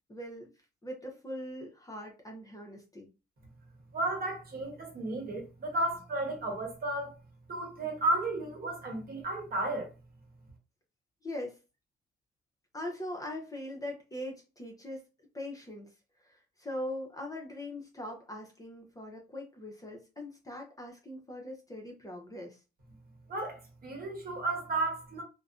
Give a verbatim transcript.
will with a full heart and honesty. While that change is needed because spreading ourselves too thin only leaves us empty and tired. Yes, also I feel that age teaches patience. So our dreams stop asking for a quick results and start asking for a steady progress. Well, experience show us that slow